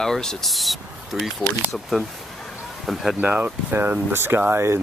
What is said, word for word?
Hours, it's three forty something. I'm heading out, and the sky